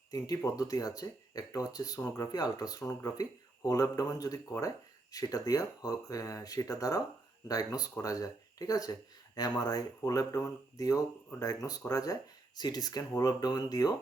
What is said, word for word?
তিনটি পদ্ধতি আছে, একটা হচ্ছে সোনোগ্রাফি, আলট্রাসোনোগ্রাফি। হোল অ্যাবডোমেন যদি করায় সেটা দিয়ে সেটা দ্বারাও ডায়াগনোস করা যায়, ঠিক আছে। এমআরআই হোল অ্যাবডোমেন দিয়েও ডায়াগনোস করা যায়, সিটি স্ক্যান হোল অ্যাবডোমেন দিয়েও